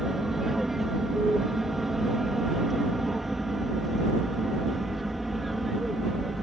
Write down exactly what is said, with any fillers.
(no speech)